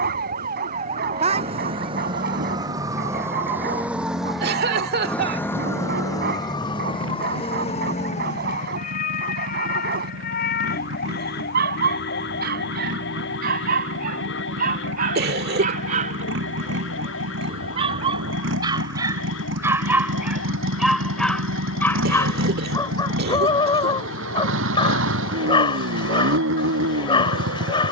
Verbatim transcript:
Bye.